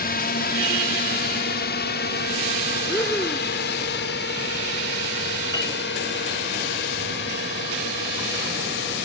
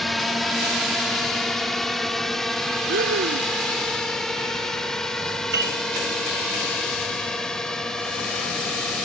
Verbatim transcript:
(no speech)